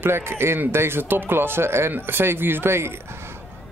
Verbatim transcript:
plek in deze topklasse en V vier S B